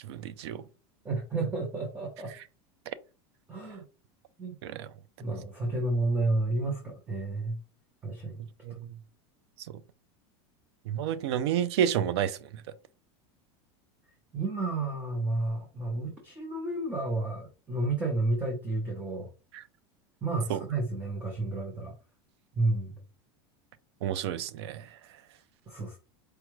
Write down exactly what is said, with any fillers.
自分で一応。ぐらい思ってまあ、ます。酒の問題はありますからね。会社に行くと。そう。今時飲みニケーションもないですもんね、だって。今は、まあ、うちのメンバーは飲みたい飲みたいって言うけど、まあ少そう。ないですよね、昔に比べたら。うん、面白いですね。そうっす。